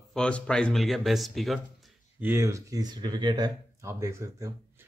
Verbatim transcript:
First prize मिल गया best speaker. ये उसकी सर्टिफिकेट है, आप देख सकते हो।